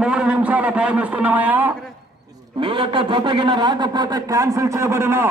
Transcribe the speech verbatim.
మూడు నిమిషాల టైం ఇస్తున్నామయ్యా. మీ యొక్క జత గిన రాకపోతే క్యాన్సిల్ చేయబడును.